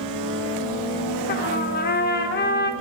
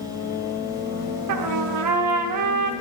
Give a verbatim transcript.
(no speech)